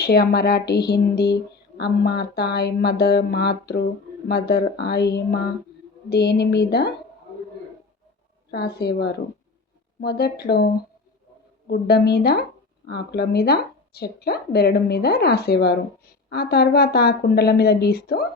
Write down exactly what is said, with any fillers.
Russia, Marathi, Hindi, అమ్మ, Thai, mother, మాతృ, mother, ఆయి, మా దేని మీద రాసేవారు. మొదట్లో గుడ్డ మీద, ఆకుల మీద, చెట్ల బెరడు మీద రాసేవారు. ఆ తర్వాత కుండల మీద గీస్తూ